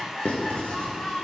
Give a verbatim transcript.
(no speech)